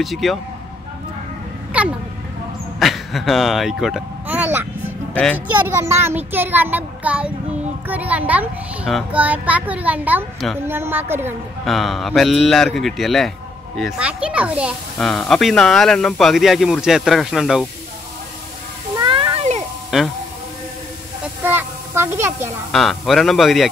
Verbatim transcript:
ചേച്ചിക്കോ? ആയിക്കോട്ടെ. ഒരു കണ്ടം, അമ്മയ്ക്കൊരു കണ്ടം, എനിക്കൊരു കണ്ടം, കോയപ്പാക്കൊരു കണ്ടം, കുഞ്ഞോണമാക്കൊരു കണ്ടം. ആ അപ്പൊ എല്ലാവർക്കും കിട്ടിയല്ലേ? ആ അപ്പൊ ഈ നാലെണ്ണം പകുതിയാക്കി മുറിച്ചാൽ എത്ര കഷ്ണം ഉണ്ടാവും? ആ ഒരെണ്ണം പകുതിയാക്കി